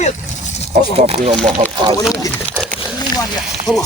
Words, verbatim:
Estağfirullah. Allah.